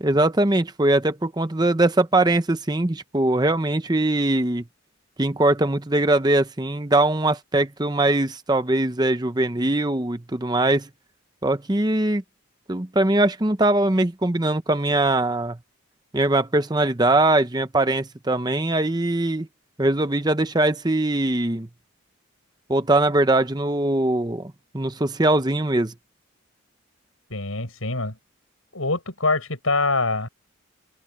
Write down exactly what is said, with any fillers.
Exatamente, foi até por conta da- dessa aparência, assim, que, tipo, realmente quem corta muito degradê, assim, dá um aspecto mais, talvez, é, juvenil e tudo mais. Só que, pra mim, eu acho que não tava meio que combinando com a minha, minha personalidade, minha aparência também, aí eu resolvi já deixar esse, voltar, na verdade, no, no socialzinho mesmo. Sim, sim, mano. Outro corte que tá